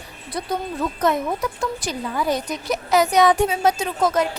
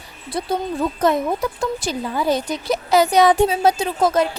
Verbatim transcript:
जो तुम रुक गए हो तब तुम चिल्ला रहे थे कि ऐसे आधे में मत रुको करके।